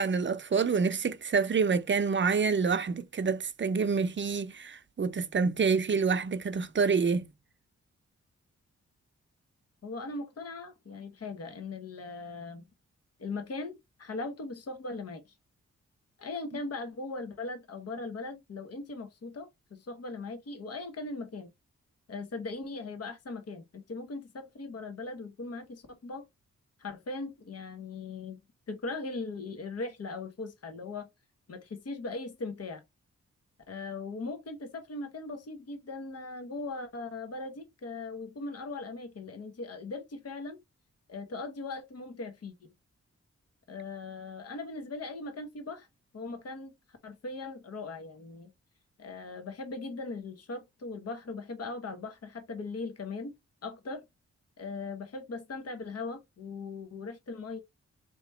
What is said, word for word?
عن الأطفال ونفسك تسافري مكان معين لوحدك كده تستجمي فيه وتستمتعي فيه لوحدك، هتختاري ايه؟ هو انا مقتنعه يعني بحاجه ان ال- المكان حلاوته بالصحبه اللي معاكي. ايا كان بقى جوه البلد او بره البلد، لو انت مبسوطه في الصحبه اللي معاكي وايا كان المكان، آه، صدقيني هيبقى احسن مكان. انت ممكن تسافري بره البلد ويكون معاكي صحبه حرفيا يعني تكرهي ال- الرحله او الفسحه، اللي هو ما تحسيش باي استمتاع. آه، وممكن تسافري مكان بسيط جدا آه، جوه بلدك، آه، ويكون من اروع الاماكن لان انت قدرتي فعلا آه، تقضي وقت ممتع فيه. آه، انا بالنسبه لي اي مكان فيه بحر هو مكان حرفيا رائع يعني. آه، بحب جدا الشط والبحر، وبحب اقعد على البحر حتى بالليل كمان اكتر. آه، بحب بستمتع بالهواء وريحه المي.